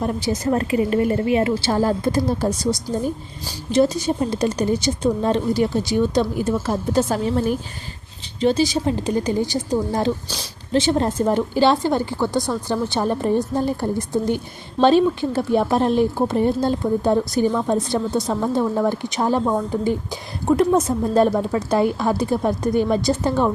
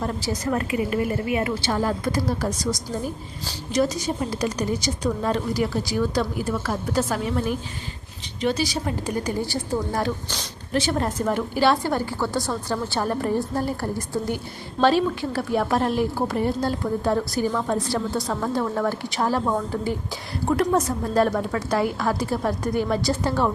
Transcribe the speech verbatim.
వ్యాపారం చేసేవారికి రెండు వేల ఇరవై ఆరు చాలా అద్భుతంగా కలిసి వస్తుందని జ్యోతిష పండితులు తెలియజేస్తూ ఉన్నారు. వీరి యొక్క జీవితం ఇది ఒక అద్భుత సమయమని జ్యోతిష పండితులు తెలియజేస్తూ ఉన్నారు. వృషభ రాశి వారు, ఈ రాశి వారికి కొత్త సంవత్సరం చాలా ప్రయోజనాలే కలిగిస్తుంది. మరీ ముఖ్యంగా వ్యాపారాల్లో ఎక్కువ ప్రయోజనాలు పొందుతారు. సినిమా పరిశ్రమతో సంబంధం ఉన్నవారికి చాలా బాగుంటుంది. కుటుంబ సంబంధాలు బలపడతాయి. ఆర్థిక పరిస్థితి మధ్యస్థంగా